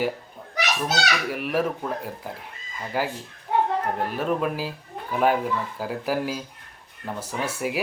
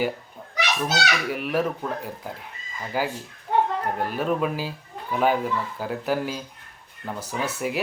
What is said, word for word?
ಪ್ರಮುಖರು ಎಲ್ಲರೂ ಕೂಡ ಇರ್ತಾರೆ. ಹಾಗಾಗಿ ತಾವೆಲ್ಲರೂ ಬನ್ನಿ, ಕಲಾವಿದರನ್ನ ಕರೆತನ್ನಿ, ನಮ್ಮ ಸಮಸ್ಯೆಗೆ